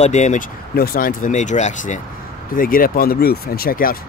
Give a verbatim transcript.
Damage, no signs of a major accident. Do they get up on the roof and check out